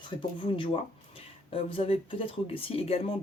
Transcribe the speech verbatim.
Ce serait pour vous une joie. Euh, vous avez peut-être aussi également